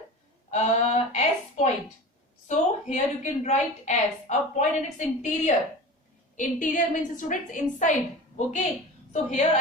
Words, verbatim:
uh, S point. So here you can write S, a point and its interior. Interior means students inside. Okay. So here